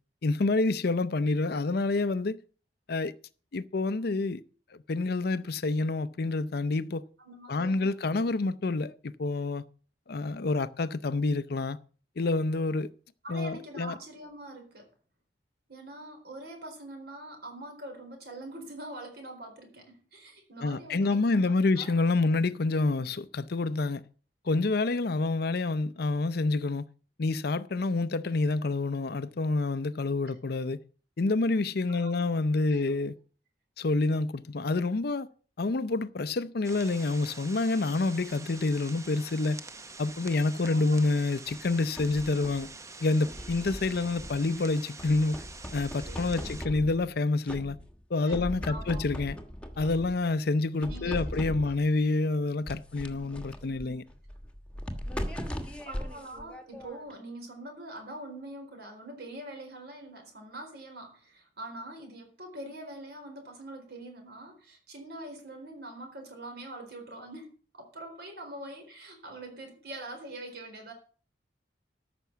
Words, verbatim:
இந்த மாரி விஷயம்லாம் பண்ணிருவேன். அதனாலேயே வந்து அ இப்போ வந்து பெண்கள் தான் இப்படி செய்யணும் அப்படின்றத தாண்டி, இப்போ ஆண்கள் கணவர் மட்டும் இல்ல. இப்போ அ ஒரு அக்காக்கு தம்பி இருக்கலாம். இல்ல வந்து ஒரு அ ஆனா எனக்கு இது யா ஆச்சரியமா இருக்கு. ஏன்னா, ஒரே பசங்கன்னா, அம்மாக்கள் ரொம்ப செல்லம் குடுத்து தான் வளர்த்தி நான் பார்த்துருக்கேன். இந்த ஆ மாரி எனக்கு எங்க அம்மா இந்த மாரி தெரியாதுதான். விஷயங்கள்லாம் முன்னாடி கொஞ்சம் சொ கத்துக் குடுத்தாங்க. கொஞ்சம் வேலைகள் அவன் அவன் வேலைய அவன் அவன் அவன் செஞ்சுக்கணும். நீ சாப்பிட்டன்னா உன் தட்ட நீ தான் கழுவணும். அடுத்தவங்க வந்து கழுவ விடக்கூடாது. இந்த மாரி விஷயங்கள்லாம் வந்து சொல்லி தான் குடுத்துப்பேன். அது ரொம்ப அவங்களும் போட்டு பிரஷர் பண்ணிலாம் இல்லைங்க. அவங்க சொன்னாங்க. நானும் அப்படியே கத்துக்கிட்டேன். இதுல ஒண்ணும் பெருசு இல்ல. அப்பப்ப எனக்கும் ரெண்டு, மூணு சிக்கன் டிஷ் செஞ்சு தருவாங்க. இங்க இந்த இந்த சைட்லலாம் இந்த பள்ளிப்பாளையம் சிக்கன், அ பச்சை மிளகா சிக்கன் இதெல்லாம் ஃபேமஸ் இல்லைங்களா? ஸோ அதெல்லாம் நான் கத்து ஆமா. வச்சிருக்கேன். அதெல்லாம் செஞ்சு குடுத்து நீங்க அப்படியே என் மனைவியும் அதெல்லாம் கரெக்ட் பண்ணிருவாங்க. ஒண்ணும் பிரச்சனை இல்லைங்க. சொல்லலாம். இப்போ நீங்க சொன்னது அதான் உண்மையும் கூட. அது ஒண்ணும் பெரிய வேலைகள்லாம் இல்ல. சொன்னா செய்யலாம். ஆனா, இது எப்போ பெரிய வேலையா வந்து பசங்களுக்கு தெரியுதுன்னா, சின்ன வயசுலேருந்து இந்த அம்மாக்கள் சொல்லாமயே வளர்த்தி விட்டுருவாங்க. அப்புறம் போய் நம்ம போய் அவங்கள திருத்தி அதெல்லாம் செய்ய வைக்க வேண்டியதா